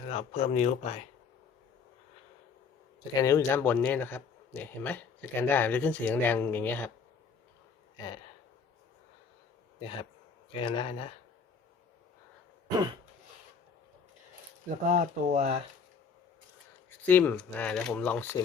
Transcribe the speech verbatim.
เราเพิ่มนิ้วไปสแกนนิ้วอยู่ด้านบนนี่นะครับเนี่ยเห็นไหมสแกนได้จะขึ้นสีแดงอย่างเงี้ยครับอ่าเนี่ยครับสแกนได้นะ แล้วก็ตัวซิมอ่าเดี๋ยวผมลองซิม